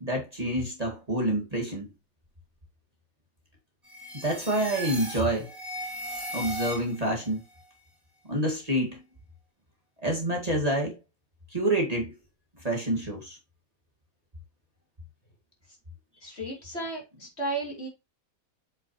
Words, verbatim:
That changed the whole impression. That's why I enjoy observing fashion on the street as much as I curated fashion shows. Street si- style